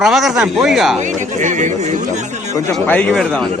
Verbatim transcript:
Prabhakar sir పోయిగా కొంచెం పైకి పెడదామని